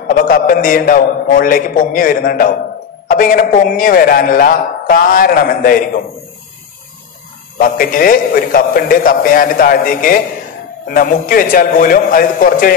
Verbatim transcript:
അപ്പൊ കപ്പ് എന്ത് ചെയ്യുന്നുണ്ടാവും? മുകളിലേക്ക് പൊങ്ങി വരുന്നുണ്ടാവും. അപ്പൊ ഇങ്ങനെ പൊങ്ങി വരാനുള്ള കാരണം എന്തായിരിക്കും? ബക്കറ്റില് ഒരു കപ്പ് ഉണ്ട്, കപ്പ് ഞാൻ താഴത്തേക്ക് എന്താ മുക്കി വെച്ചാൽ പോലും അത് കുറച്ച്